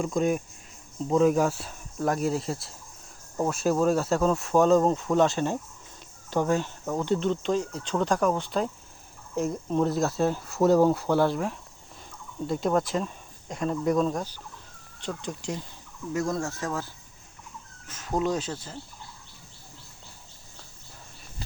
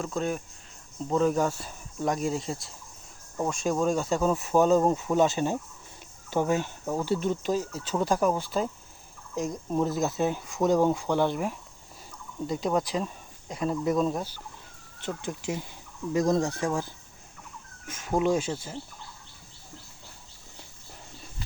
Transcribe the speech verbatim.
করে বড়ই গাছ লাগিয়ে রেখেছে। অবশ্যই বড়ই গাছে এখনও ফল এবং ফুল আসে নাই, তবে অতি দ্রুতই ছোটো থাকা অবস্থায় এই মরিচ গাছে ফুল এবং ফল আসবে। দেখতে পাচ্ছেন এখানে বেগুন গাছ, ছোট্ট একটি বেগুন গাছে আবার ফুলও এসেছে।